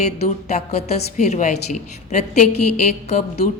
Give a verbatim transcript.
दूध टाकतच फिरवायची. प्रत्येकी एक कप दूध